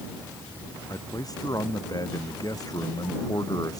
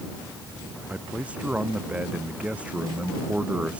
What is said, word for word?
I placed her on the bed in the guest room and poured her a